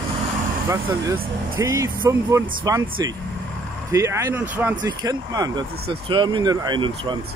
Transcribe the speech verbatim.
was das ist. T fünfundzwanzig. T einundzwanzig kennt man, das ist das Terminal einundzwanzig.